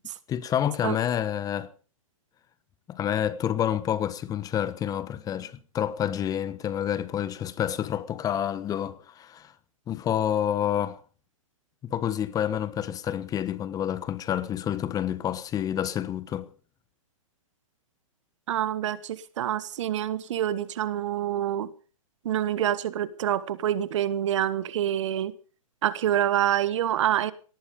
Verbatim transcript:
Diciamo che a Sta- me, a me turbano un po' questi concerti, no? Perché c'è troppa gente, magari poi c'è spesso troppo caldo, un po', un po' così. Poi a me non piace stare in piedi quando vado al concerto, di solito prendo i posti da seduto. Ah, beh, ci sta, sì, neanch'io, diciamo, non mi piace per troppo, poi dipende anche a che ora vai. Io, ah,